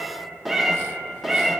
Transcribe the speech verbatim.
(no speech)